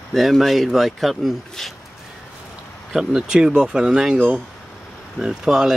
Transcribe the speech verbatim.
They're made by cutting cutting the tube off at an angle and then filing